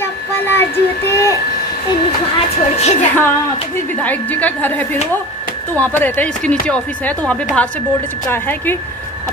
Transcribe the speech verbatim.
चप्पल और जूते वहाँ छोड़ के जा। हाँ तो फिर विधायक जी का घर है, फिर वो तो वहाँ पर रहते हैं, इसके नीचे ऑफिस है, तो वहाँ पे बाहर से बोर्ड चिपकाया है कि